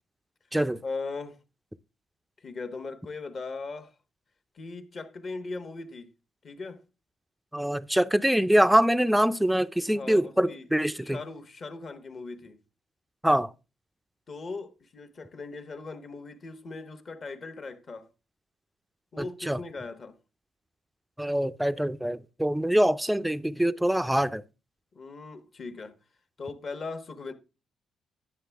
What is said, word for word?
चल। अ, ठीक है, तो मेरे को ये बता कि चक दे इंडिया मूवी थी, ठीक है। अ, चक दे इंडिया, हाँ मैंने नाम सुना है, किसी हाँ, के ऊपर उसकी बेस्ड थी। शाहरुख शाहरुख खान की मूवी थी। हाँ। तो ये चक दे इंडिया शाहरुख खान की मूवी थी, उसमें जो उसका टाइटल ट्रैक था वो अच्छा। किसने गाया था? टाइटल ट्रैक तो मुझे ऑप्शन दे क्योंकि वो थोड़ा हार्ड है। हम्म, ठीक है। तो पहला सुखविंदर